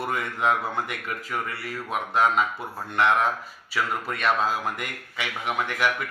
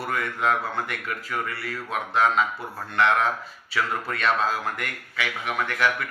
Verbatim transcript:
पूर्व विदर्भामध्ये गडचिरोली, वर्धा, नागपूर, भंडारा, चंद्रपूर या भागामध्ये काही भागामध्ये गारपीट